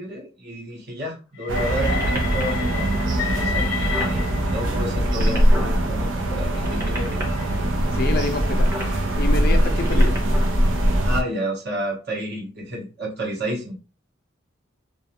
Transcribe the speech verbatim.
Y dije ya, lo voy a dar el Sí, la di completa. Y me leí hasta el quinto libro. Ah, ya, o sea, está ahí actualizadísimo.